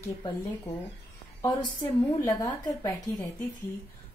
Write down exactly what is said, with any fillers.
के पल्ले को और उससे मुंह लगाकर बैठी रहती थी